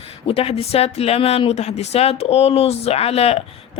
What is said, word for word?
وتحديثات الأمان وتحديثات أولوز على